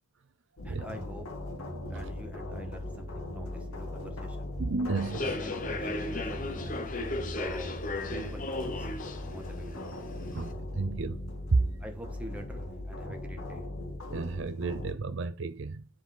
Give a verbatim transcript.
And I hope and you and I learned something from this you know, conversation. Yes, So, so, okay, ladies and gentlemen, Scrum Keeper service operating Thank you for on all joining us lines. once again. thank you. I hope see you later and have a great day. Yeah, have a great day. Bye bye. Take care.